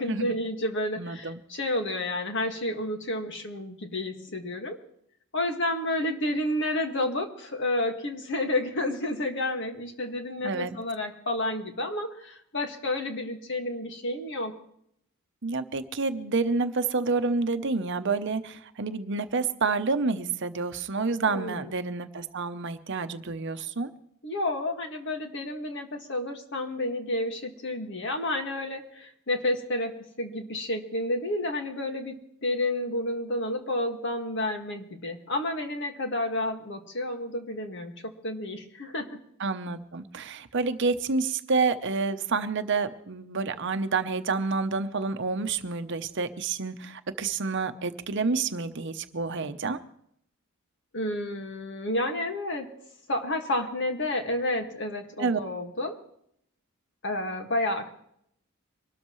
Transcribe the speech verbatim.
Hı hı. İyice böyle Anladım. şey oluyor yani, her şeyi unutuyormuşum gibi hissediyorum. O yüzden böyle derinlere dalıp, eee, kimseyle göz göze gelmeyip, işte, derin nefes Evet. alarak falan gibi ama başka öyle bir ritüelim, bir şeyim yok. Ya, peki, "Derin nefes alıyorum." dedin ya, böyle, hani, bir nefes darlığı mı hissediyorsun? O yüzden mi Hımm. derin nefes alma ihtiyacı duyuyorsun? Yo, hani, böyle derin bir nefes alırsam beni gevşetir diye ama, hani, öyle nefes terapisi gibi şeklinde değil de, hani, böyle bir derin burundan alıp ağızdan verme gibi ama beni ne kadar rahatlatıyor onu da bilemiyorum. Çok da değil. Anladım. Böyle geçmişte, eee, sahnede, ımm, böyle aniden heyecanlandığın falan olmuş muydu? İşte, işin akışını etkilemiş miydi hiç bu heyecan? Imm, yani, evet. Sa ha, sahnede, evet, evet, o Evet. da oldu. Eee, bayağı